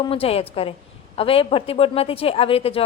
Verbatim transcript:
મૂંઝાયા જ કરે। હવે ભરતી બોર્ડમાંથી છે આવી રીતે જવાબ